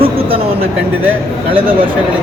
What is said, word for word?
ಚುರುಕುತನವನ್ನು ಕಂಡಿದೆ. ಕಳೆದ ವರ್ಷಗಳಿಗೆ